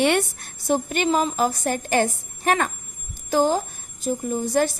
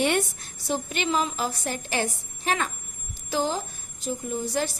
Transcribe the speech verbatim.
Is supremum of set S, है ना। तो जो क्लोजर